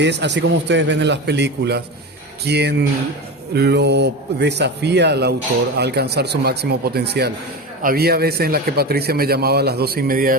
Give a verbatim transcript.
Es así como ustedes ven en las películas, quien lo desafía al autor a alcanzar su máximo potencial. Había veces en las que Patricia me llamaba a las doce y media de